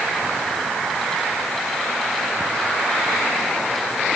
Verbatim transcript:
(no speech)